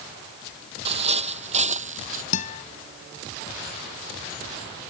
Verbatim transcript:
(no speech)